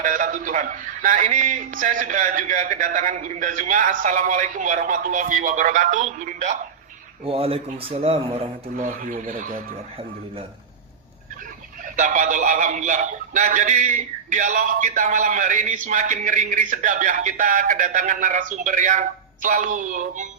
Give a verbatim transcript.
pada satu Tuhan. Nah, ini saya sudah juga kedatangan Gurunda Zuma. Assalamualaikum warahmatullahi wabarakatuh, Gurunda. Waalaikumsalam warahmatullahi wabarakatuh. Alhamdulillah. Tafadhol, alhamdulillah. Nah, jadi dialog kita malam hari ini semakin ngeri-ngeri sedap ya. Kita kedatangan narasumber yang selalu